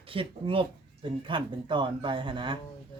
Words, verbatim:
คิดงบเป็นขั้นเป็นตอนไปฮะนะ